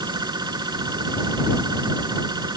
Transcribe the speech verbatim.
(no speech)